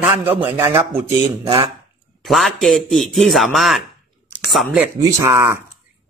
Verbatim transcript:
ท่านก็เหมือนกันครับปู่จีนนะพระเกจิที่สามารถสำเร็จวิชา